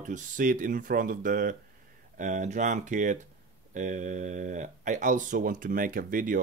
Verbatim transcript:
to sit in front of the uh, drum kit. Uh, I also want to make a video